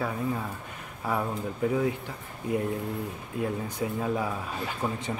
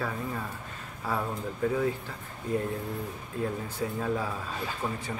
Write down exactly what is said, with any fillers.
a, a donde el periodista y él, y él le enseña la, las conexiones